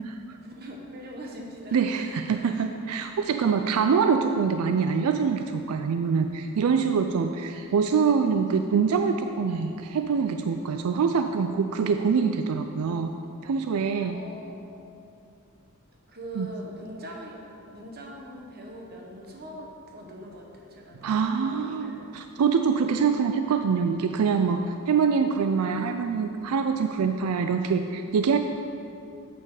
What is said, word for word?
네. 혹시 그러면 단어를 쪼끔 더 많이 알려주는 게 좋을까요? 아니면은 이런 식으로 좀 거수는 그 문장을 쪼끔 그 해 보는 게 좋을까요? 저 항상 좀 고 그게 고민이 되더라고요, 평소에. 음. 아. 저도 좀 그렇게 생각하긴 했거든요. 이게 그냥 뭐 할머니는 그랜마야, 할머니는 할아버지는 그랜파야 이렇게 얘기할